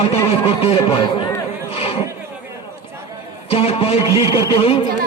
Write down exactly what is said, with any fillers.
करते हुए पॉइंट चार पॉइंट लीड करते हुए